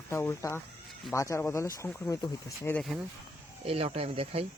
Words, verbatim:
একটা উল্টা বাঁচার বদলে সংক্রমিত হইতেছে। এই দেখেন এই লটে আমি দেখাই,